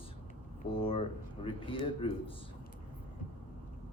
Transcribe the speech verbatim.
for repeated roots